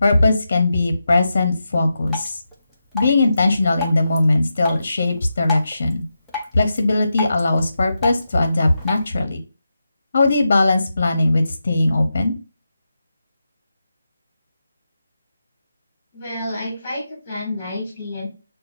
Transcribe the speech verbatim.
Purpose can be present focus. Being intentional in the moment still shapes direction. Flexibility allows purpose to adapt naturally. How do you balance planning with staying open? Well, I try to plan nicely and